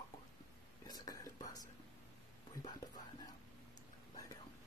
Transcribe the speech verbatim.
It's a good pussy. We about to find out. Let go.